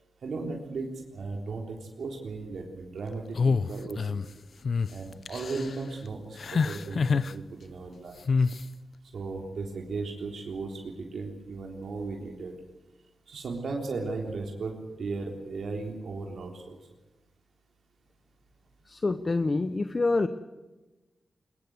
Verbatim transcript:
Hello, Netflix, uh, don't expose me, let me dramatically Oh, privacy. um, hmm, And algorithms know exploitation of people in our life. hmm, So there's a guest shows we didn't even know we needed. So sometimes I like respect their A I overloads also. So tell me, if you're